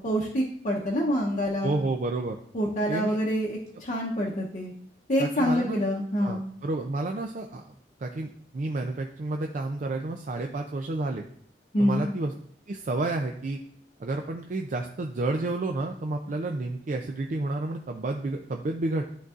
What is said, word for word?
पौष्टिक पडतं ना मग अंगाला, हो हो बरोबर. पोटाला ते वगैरे एक छान पडतं ते. ते का एक की मला चांगलं ना केलं. हां, हां. बरोबर. मला ना असं अ, का की मी मॅन्युफॅक्चरिंगमध्ये काम करायचो ना साडे पाच वर्ष झाले. तर मला हं. ती वस्तू ती सवय आहे, की अगर आपण काही जास्त जड जेवलो ना, तर मग आपल्याला नेमकी ॲसिडिटी होणार आणि तब्बात बिघ तब्येत बिघडते.